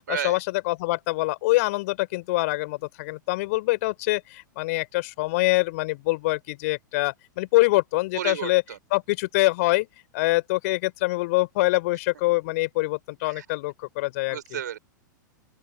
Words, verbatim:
বা রাইট। সবার সাথে কথাবার্তা বলা, ওই আনন্দটা কিন্তু আর আগের মতো থাকে না। তো আমি বলব এটা হচ্ছে মানে একটা সময়ের মানে বলবো আরকি যে একটা মানে পরিবর্তন যেটা আসলে পরিবর্তন। সবকিছুতে হয়। অ্যা তো এক্ষেত্রে আমি বলব পহেলা বৈশাখেও মানে এই পরিবর্তনটা অনেকটা লক্ষ্য করা যায় আরকি। বুঝতে পেরেছি।